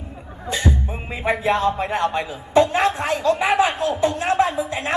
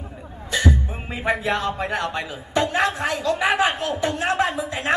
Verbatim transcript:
มึงมีปัญญาเอาไปได้เอาไปเลยตุ่มน้ำใครตุ่มน้ำบ้านกูตุ่มน้ำบ้านมึงแต่น้ำ